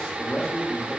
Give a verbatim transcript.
The rest of it